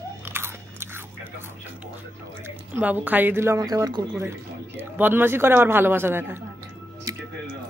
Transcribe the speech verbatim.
বাবু খাইয়ে দিল আমাকে আবার কুরকুরে। বদমাশি করে আবার ভালোবাসা দেখায়।